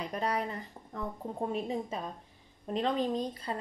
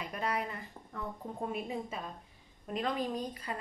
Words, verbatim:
ก็ได้นะเอาคมๆนิดนึงแต่วันนี้เรามีมีดขนาด